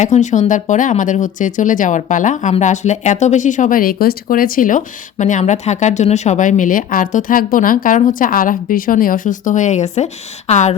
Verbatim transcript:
এখন সন্ধ্যার পরে আমাদের হচ্ছে চলে যাওয়ার পালা। আমরা আসলে এত বেশি সবাই রিকোয়েস্ট করেছিল মানে আমরা থাকার জন্য সবাই মিলে, আর তো থাকবো না কারণ হচ্ছে আরাফ ভীষণই অসুস্থ হয়ে গেছে। আর